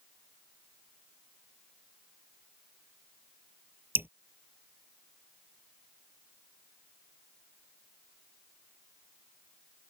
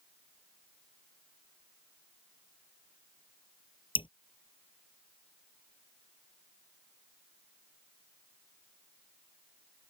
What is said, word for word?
(no speech)